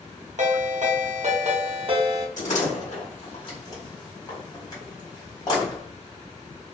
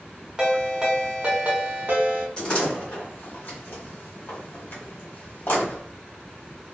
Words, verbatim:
(no speech)